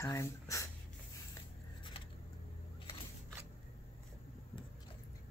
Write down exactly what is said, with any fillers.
time.